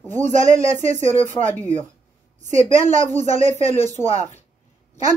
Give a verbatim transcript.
vous allez laisser se refroidir. Ces bains-là, vous allez faire le soir. Quand